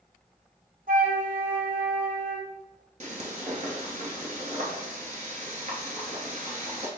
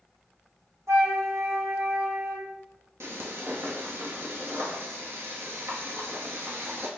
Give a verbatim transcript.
(no speech)